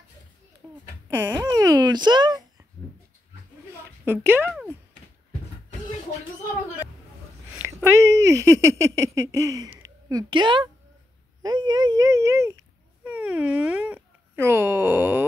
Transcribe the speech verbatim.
응, 웃어? 웃겨? 어이, 웃겨? 어이, 어이, 어이, 어이. 음, 오.